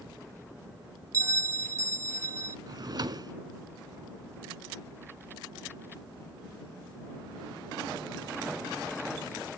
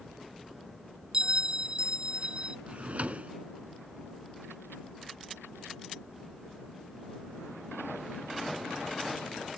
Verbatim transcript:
(no speech)